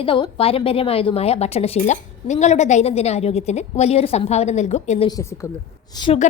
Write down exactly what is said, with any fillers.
വും പാരമ്പര്യമായതുമായ ഭക്ഷണശീലം നിങ്ങളുടെ ദൈനംദിന ആരോഗ്യത്തിന് വലിയൊരു സംഭാവന നൽകും എന്ന് വിശ്വസിക്കുന്നു. ഷുഗർ